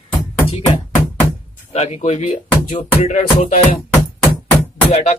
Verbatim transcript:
ठीक है, ताकि कोई भी जो प्रीडेटर्स होता है, जो अटैक